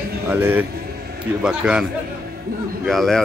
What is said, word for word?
Olha aí, que bacana. Galera.